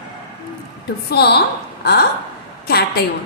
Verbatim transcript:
to form a cation.